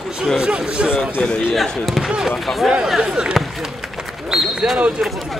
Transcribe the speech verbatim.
شو شو ديال هي شو زين